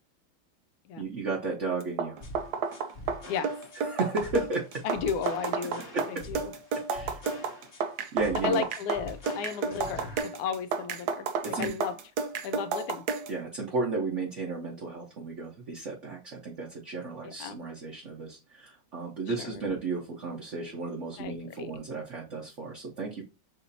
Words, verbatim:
Yeah. You, you got that dog in you. Yes. I do. Oh, I do. I do. Yeah, you I know. like to live. I am a liver. I've always been a liver. Like, I love I love living. Yeah, it's important that we maintain our mental health when we go through these setbacks. I think that's a generalized yeah. summarization of this. Um, but this sure. has been a beautiful conversation, one of the most I meaningful agree. ones that I've had thus far. So thank you